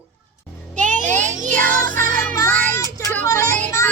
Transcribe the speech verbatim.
Thank you sa